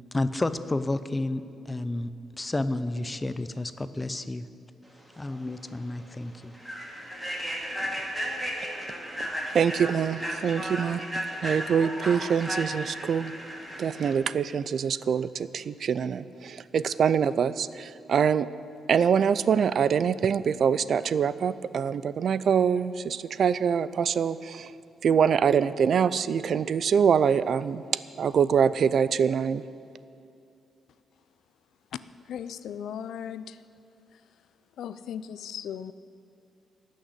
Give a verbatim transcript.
and thought-provoking um, sermon you shared with us. God bless you. I'll mute my mic. Thank you. Thank you, Ma. Thank you, Ma. I agree. Patience is a school. Definitely, patience is a school. It's a teaching and an expanding of us. Um, anyone else want to add anything before we start to wrap up? Um, Brother Michael, Sister Treasure, Apostle, if you want to add anything else, you can do so while I um I'll go grab Haggai two nine. Praise the Lord. Oh, thank you so much.